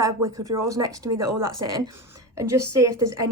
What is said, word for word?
a wicker drawers next to me that all that's in, and just see if there's any